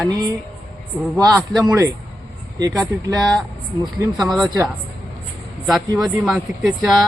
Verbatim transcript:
आणि उभा असल्यामुळे एका तिथल्या मुस्लिम समाजाच्या जातीवादी मानसिकतेच्या